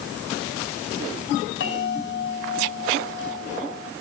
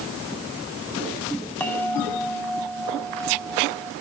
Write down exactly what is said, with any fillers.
(no speech)